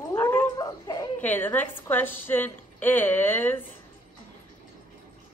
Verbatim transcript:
Okay. Okay, the next question is,